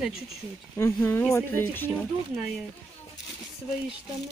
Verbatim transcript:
Чуть-чуть. Угу, если отлично. В этих неудобно, я свои штаны.